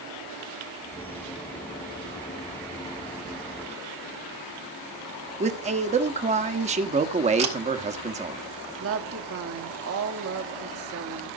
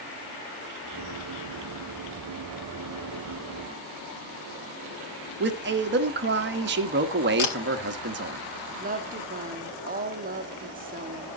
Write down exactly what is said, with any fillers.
With a little cry, she broke away from her husband's arm. Love divine, all love and so on.